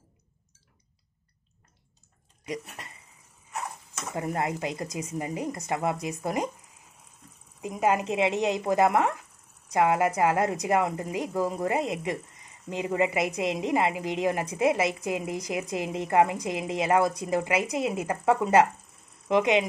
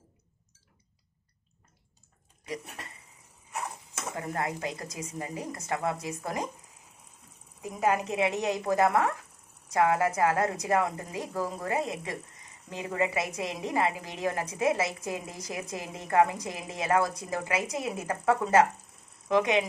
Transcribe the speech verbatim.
Super ఉంది. Oil పైకి వచ్చేసిందండి. ఇంకా స్టవ్ ఆఫ్ చేసుకొని తినడానికి రెడీ అయిపోదామా? చాలా చాలా రుచిగా ఉంటుంది గోంగూర ఎగ్. మీరు కూడా ట్రై చేయండి. నా వీడియో నచ్చితే లైక్ చేయండి, షేర్ చేయండి, కామెంట్ చేయండి. ఎలా వచ్చిందో ట్రై చేయండి తప్పకుండా. ఓకే అండి.